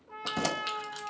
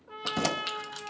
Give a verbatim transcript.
(no speech)